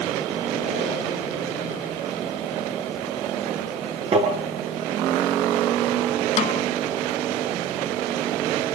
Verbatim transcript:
(no speech)